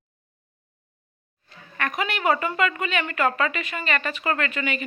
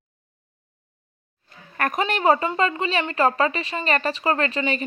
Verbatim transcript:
এখন এই বটম পার্টগুলি আমি টপ পার্টের সঙ্গে অ্যাটাচ করব। এর জন্য এখানে